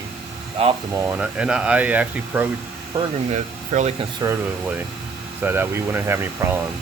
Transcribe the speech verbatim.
optimal, and I, and I actually pro programmed it fairly conservatively so that we wouldn't have any problems.